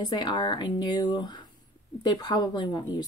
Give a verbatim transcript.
as they are, I knew they probably won't use